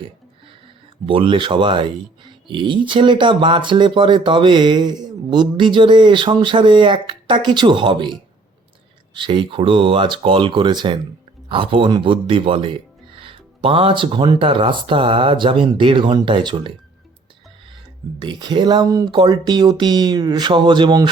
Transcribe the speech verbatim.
বললে সবাই, এই ছেলেটা বাঁচলে পরে তবে বুদ্ধি জোরে সংসারে একটা কিছু হবে। সেই খুড়ো আজ কল করেছেন, আপন বুদ্ধি বলে পাঁচ ঘন্টার রাস্তা যাবেন দেড় ঘন্টায় চলে। দেখে এলাম কলটি অতি সহজ এবং